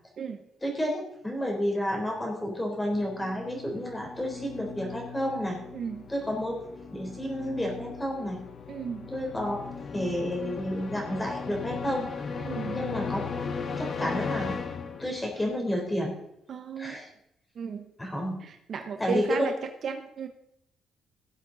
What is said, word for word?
Ừm, tôi chưa nhá chắn bởi vì là nó còn phụ thuộc vào nhiều cái, ví dụ như là tôi xin được việc hay không này, Ừm. tôi có mối để xin việc hay không này, Ừm. tôi có thể giảng dạy được hay không. Ừm. Nhưng mà có chắc chắn là tôi sẽ kiếm được nhiều tiền. Ờ. Ừm. Ờ, Đặt mục tại tiêu vì cái khá công là chắc chắn. Ừm.